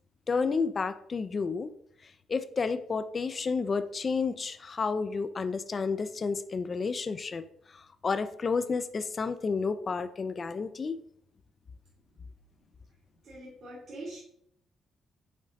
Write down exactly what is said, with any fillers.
Turning back to you, if teleportation would change how you understand distance in relationship, or if closeness is something no power can guarantee. Teleportation